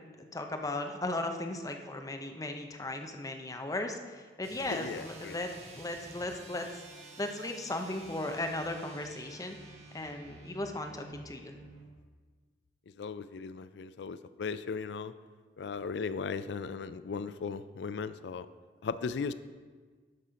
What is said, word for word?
talk about a lot of things like for many many times, many hours. But yeah, Yeah. let let's let's let's let's leave something for another conversation. And it was fun talking to you. It's always, it is my friend. It's always a pleasure, you know. Uh, really wise and, and wonderful women. So I hope to see you